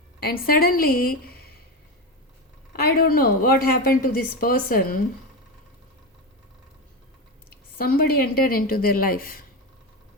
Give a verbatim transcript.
And suddenly, I don't know what happened to this person. Somebody entered into their life.